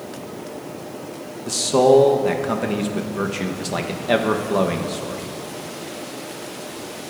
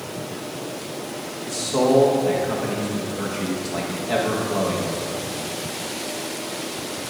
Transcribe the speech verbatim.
The soul that accompanies with virtue is like an ever-flowing stream.